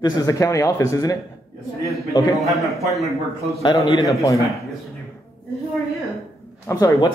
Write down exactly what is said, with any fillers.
This is a county office, isn't it? Yes, it is, but okay. You don't have an appointment. We're closing. I don't need an appointment. Yes, we do. And who are you? I'm sorry, what?